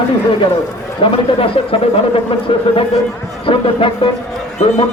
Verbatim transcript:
হয়ে গেল। সম্মানিত দর্শক, সবাই ভালো থাকবেন, সুস্থ থাকবেন, সুন্দর থাকবেন।